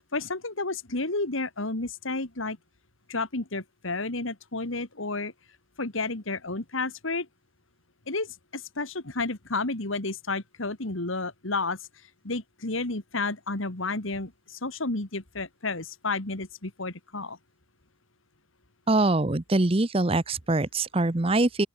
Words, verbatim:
for something that was clearly their own mistake, like dropping their phone in a toilet or forgetting their own password. It is a special kind of comedy when they start quoting lo- laws they clearly found on a random social media f- post five minutes before the call. Oh, the legal experts are my favorite.